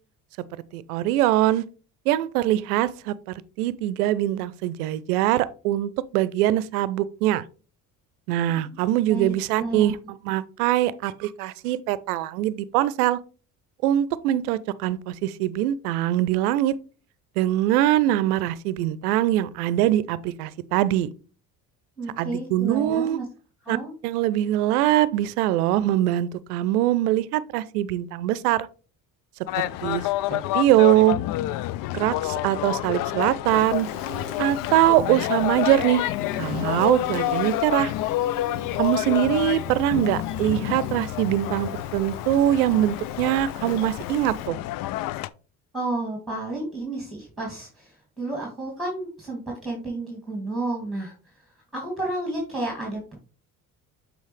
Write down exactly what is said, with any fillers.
seperti Orion yang terlihat seperti tiga bintang sejajar untuk bagian sabuknya. Nah, kamu juga bisa nih memakai aplikasi peta langit di ponsel untuk mencocokkan posisi bintang di langit dengan nama rasi bintang yang ada di aplikasi tadi. Saat Oke, di gimana gunung, masuk akal? langit yang lebih gelap bisa loh membantu kamu melihat rasi bintang besar はい、seperti 通行止めとなっておりま Scorpio, す。Crux atau Salib Selatan, atau Ursa Major nih kalau cuacanya cerah. Kamu sendiri pernah nggak lihat rasi bintang tertentu yang bentuknya kamu masih ingat tuh? Oh, paling ini sih, pas dulu aku kan sempat camping di gunung. Nah, aku pernah lihat kayak ada